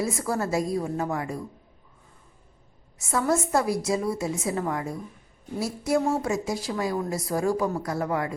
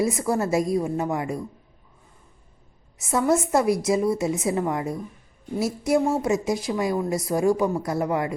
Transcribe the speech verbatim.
తెలుసుకొనదగి ఉన్నవాడు, సమస్త విద్యలు తెలిసినవాడు, నిత్యము ప్రత్యక్షమై ఉండు స్వరూపము కలవాడు,